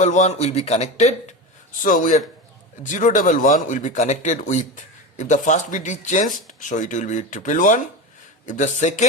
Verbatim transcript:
one will be connected. So we are zero double one will be connected with, if the first bit is changed, so it will be triple one. If the second